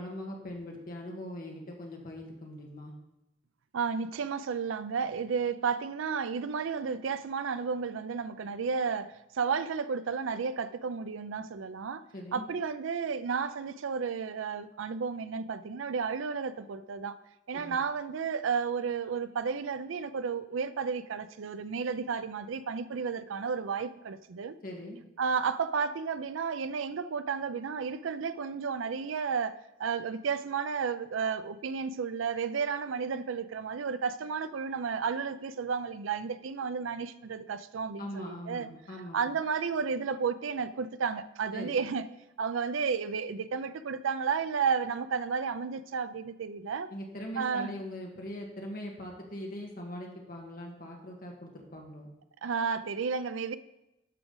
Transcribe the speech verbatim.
காலமாக பயன்படுத்திய அனுபவம் என்கிட்ட கொஞ்சம் பகிர்ந்துக்க முடியுமா? ஆ நிச்சயமா சொல்லலாங்க. இது பார்த்தீங்கன்னா, இது மாரி வந்து வித்தியாசமான அனுபவங்கள் வந்து நமக்கு நெறைய சவால்கள குடுத்தாலும் நெறைய கத்துக்க முடியும்னு தான் சொல்லலாம். சரி. அப்படி வந்து நான் சந்திச்ச ஒரு அ அனுபவம் என்னன்னு பார்த்தீங்கன்னா, என்னுடைய அலுவலகத்த பொறுத்தது தான். ஏன்னா சரி. நான் வந்து அ ஒரு ஒரு பதவியில இருந்து எனக்கு ஒரு உயர் பதவி கிடைச்சது. ஒரு மேலதிகாரி மாதிரி பணிபுரிவதற்கான ஒரு வாய்ப்பு கிடைச்சது. சரி. அ அப்ப பார்த்தீங்க அப்டின்னா, என்ன எங்க போட்டாங்க அப்டின்னா, இருக்கிறதுலே கொஞ்சம் நெறைய அ வித்தியாசமான அ ஒப்பீனியன்ஸ் உள்ள வெவ்வேறான மனிதர்கள் இருக்கிற மாதிரி ஒரு கஷ்டமான குழு நம்ம அலுவலகத்திலேயே சொல்லுவாங்க இல்லைங்களா? இந்த டீம்ம வந்து மேனேஜ் பண்றது கஷ்டம் அப்டின்னு ஆமா, சொல்லிட்டு. ஆமா, ஆமா. அந்த மாரி ஒரு இதுல போட்டு எனக்கு குடுத்துட்டாங்க. அது வந்து சரி. அவங்க வந்து வெ திட்டமிட்டு குடுத்தாங்களா? இல்ல நமக்கு அந்த மாரி அமைஞ்சிச்சா அப்டின்னு தெரியல. நீங்க ஆ. திறமைசாலி உங்க பெரிய திறமைய பார்த்துட்டு இதையும் சமாளிப்பாங்களான்னு பார்க்கறதுக்காக குடுத்துருப்பாங்களோ? ஆ தெரியலங்க. மேபி